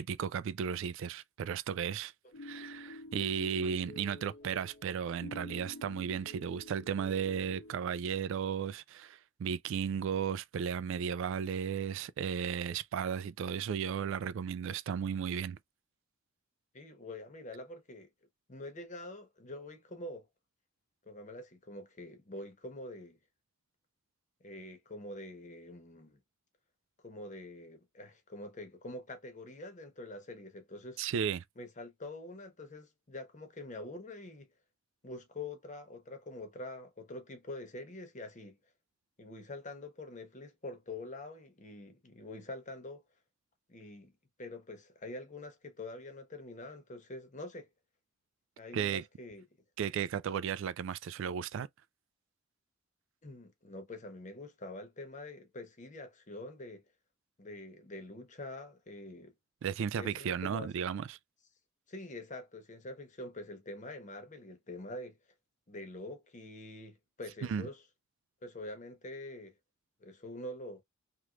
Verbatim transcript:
y pico capítulos y dices, ¿pero esto qué es? Y, y no te lo esperas, pero en realidad está muy bien. Si te gusta el tema de caballeros, vikingos, peleas medievales, eh, espadas y todo eso, yo la recomiendo. Está muy, muy bien. Y voy a mirarla porque no he llegado, yo voy como, pongámosla así, como que voy como de, eh, como de, mm, como de, ay, ¿cómo te digo? Como categorías dentro de las series. Entonces Sí, me saltó una, entonces ya como que me aburre y busco otra, otra como otra, otro tipo de series y así. Y voy saltando por Netflix por todo lado y, y, y voy saltando y, pero pues hay algunas que todavía no he terminado, entonces no sé. Hay unas ¿qué, que, qué, qué categoría es la que más te suele gustar? mm, no, pues a mí me gustaba el tema de, pues sí, de acción, de, de, de lucha, eh, De ciencia siempre ficción, como ¿no? así. Digamos. Sí, exacto, ciencia ficción, pues el tema de Marvel y el tema de, de Loki, pues Mm, esos, pues obviamente eso uno lo,